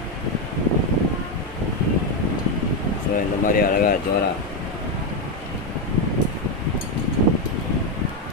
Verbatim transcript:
so இந்த மாதிரி அழகாக ஜோரா